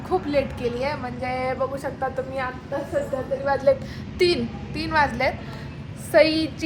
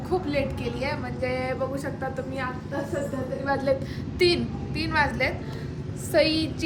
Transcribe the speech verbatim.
खूप लेट केली आहे, म्हणजे बघू शकता तुम्ही आत्ता सध्या तरी वाजलेत तीन तीन वाजलेत. सईची